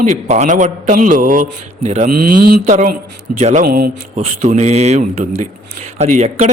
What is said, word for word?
పానవట్టంలో నిరంతరం జలం వస్తూనే ఉంటుంది. అది ఎక్కడ